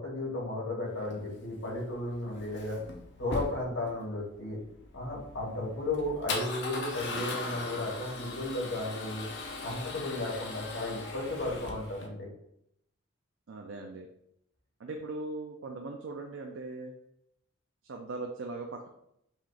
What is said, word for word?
జీవితం మొదలు పెట్టాలని చెప్పి పల్లెటూరు నుండి లేదా దూర ప్రాంతాల నుండి వచ్చి ఆ డబ్బులు ఐదు వేలు పదివేలు కూడా అటువంటి ఇల్లుల్లో కానీ కంఫర్టబుల్ లేకుండా చాలా ఇబ్బంది పడుతూ ఉంటారండి. అదే అండి. అంటే ఇప్పుడు కొంతమంది చూడండి అంటే శబ్దాలు వచ్చేలాగా పక్క